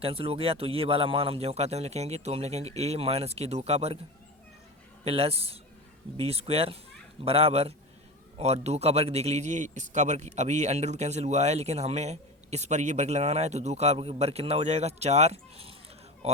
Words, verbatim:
Cancel हो गया, तो ये वाला मान हम ज्यों का त्यों लिखेंगे। तो हम लिखेंगे ए माइनस के दो का वर्ग प्लस बी स्क्वायर बराबर, और दो का वर्ग देख लीजिए, इसका वर्ग अभी अंडर रूट कैंसिल हुआ है, लेकिन हमें इस पर ये वर्ग लगाना है, तो दो का वर्ग कितना हो जाएगा चार,